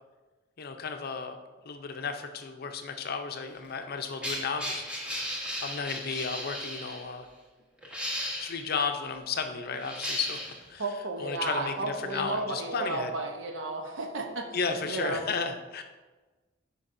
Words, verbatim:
you know, kind of a little bit of an effort to work some extra hours. I, I might, might as well do it now because I'm not going to be uh, working, you know, uh, three jobs when I'm seventy, right? Obviously, so I Hopefully, want to try to yeah. make an effort Hopefully now. I'm just nobody planning will, ahead. but you know, Yeah, for you sure. know.